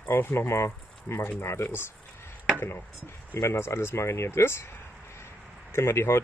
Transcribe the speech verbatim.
auch nochmal Marinade ist. Genau. Und wenn das alles mariniert ist, können wir die Haut